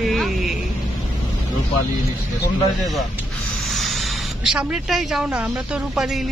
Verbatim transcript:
রূপালী ইলিশ সামনেরটাই যাও না, আমরা তো রূপালী